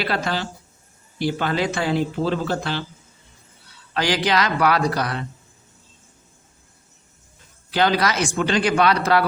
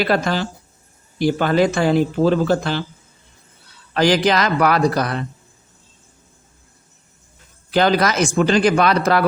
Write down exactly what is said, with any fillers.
का था, ये पहले था यानी पूर्व का था, और ये क्या है बाद का है। क्या लिखा है, स्फुटन के बाद प्राग